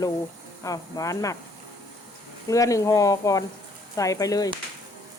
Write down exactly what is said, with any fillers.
รูอ้าวหวานหมักเกลือหนึ่งห่อก่อนใส่ไปเลย